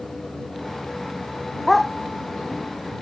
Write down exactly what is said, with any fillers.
(no speech)